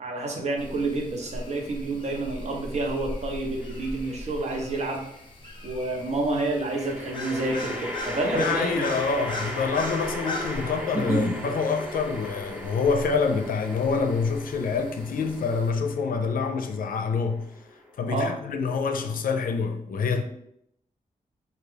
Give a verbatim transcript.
على حسب يعني كل بيت، بس هتلاقي في بيوت دايما الاب فيها هو الطيب اللي بيجي من الشغل عايز يلعب، وماما هي اللي عايزه تخليه زي كده. فده ده حقيقي اه ده الاب مثلا ممكن يكبر دماغه اكتر، وهو فعلا بتاع ان هو انا ما بشوفش العيال كتير، فلما اشوفهم ادلعهم مش هزعق لهم، اه فبيتحول ان هو الشخصيه الحلوه وهي